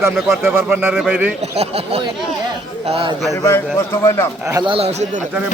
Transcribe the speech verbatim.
আপনি করতে পারবেন না রে বাইরে ভাই কষ্ট পাইলাম।